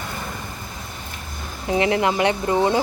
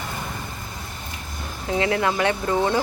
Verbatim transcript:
അങ്ങനെ നമ്മളെ ബ്രൂണ്